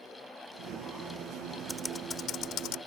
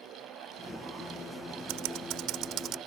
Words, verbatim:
(no speech)